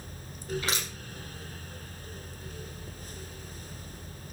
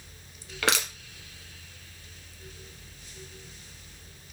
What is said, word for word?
(no speech)